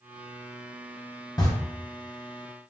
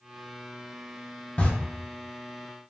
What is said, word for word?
(no speech)